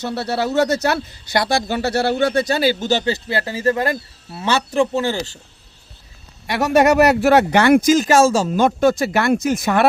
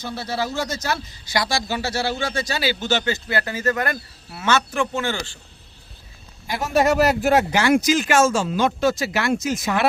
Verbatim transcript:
সন্ধ্যা যারা উড়াতে চান, সাত আট ঘন্টা যারা উড়াতে চান, এই বুদাপেস্ট পেয়ারটা নিতে পারেন মাত্র পনেরোশো। এখন দেখাবো এক জোড়া গাংচিল কালদম। নটটা হচ্ছে গাংচিল সাহারা